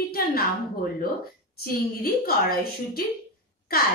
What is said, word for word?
এটার নাম হলো চিংড়ি কড়াইশুঁটির কারি।